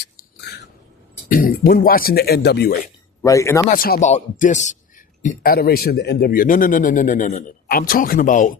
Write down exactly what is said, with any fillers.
when watching the N W A, right? And I'm not talking about this adoration of the N W A. No, no, no, no, no, no, no, no, no. I'm talking about